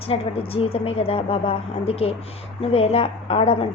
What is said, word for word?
ఇచ్చినటువంటి జీవితమే కదా బాబా, అందుకే నువ్వు ఎలా ఆడమంటే